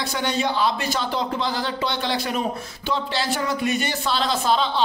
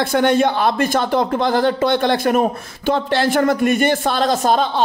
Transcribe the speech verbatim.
collection है, या आप भी चाहते हो आपके पास ऐसा टॉय कलेक्शन हो, तो आप टेंशन मत लीजिए, सारा का सारा